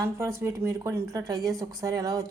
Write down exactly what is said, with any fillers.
cornflour sweet మీరు కూడా ఇంట్లో ట్రై చేసి ఒకసారి ఎలా